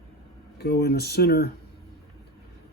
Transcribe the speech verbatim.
go in the center